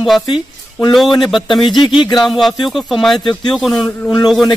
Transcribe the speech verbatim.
वासी उन लोगों ने बदतमीजी की, ग्रामवासियों को सम्मानित व्यक्तियों को उन लोगों ने